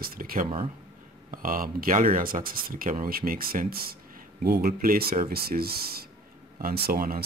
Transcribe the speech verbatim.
to the camera. Um, Gallery has access to the camera, which makes sense. Google Play services and so on and